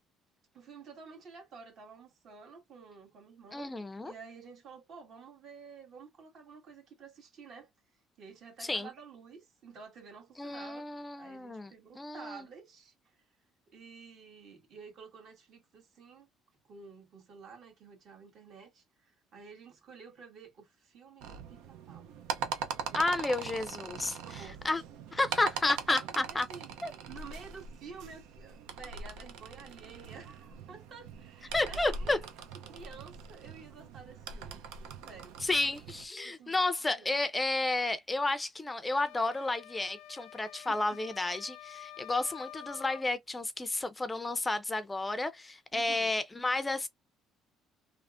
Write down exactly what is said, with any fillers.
Um filme totalmente aleatório. Eu tava almoçando com, com a minha irmã. Uhum. E aí a gente falou, pô, vamos ver, vamos colocar alguma coisa aqui pra assistir, né? E aí tinha até acabado a luz, então a T V não funcionava. Hum, aí a gente pegou hum. o tablet e, e aí colocou Netflix assim, com, com o celular, né, que roteava a internet. Aí a gente escolheu pra ver o filme do Pica-Pau. Ah, meu Jesus! Ah. Assim, no meio do filme, véi, a vergonha alheia. Criança, eu ia gostar desse filme, sério. Sim. Nossa, é, é, eu acho que não. Eu adoro live action, pra te falar a verdade. Eu gosto muito dos live actions que so- foram lançados agora. É, mas as